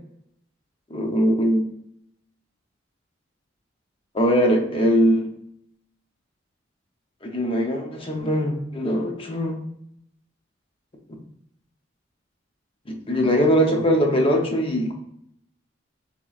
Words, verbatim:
Mm, mm, mm. A ver, el... Ayúdame a pensar, el ocho. United ganó la Champions en el dos mil ocho y